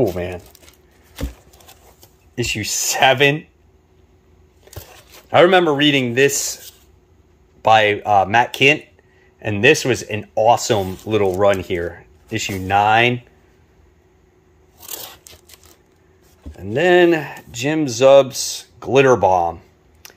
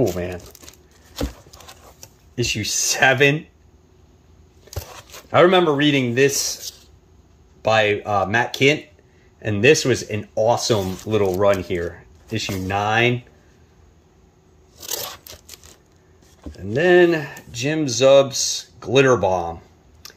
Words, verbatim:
Oh, man. Issue seven. I remember reading this by uh, Matt Kindt, and this was an awesome little run here. Issue nine. And then Jim Zub's Glitter Bomb.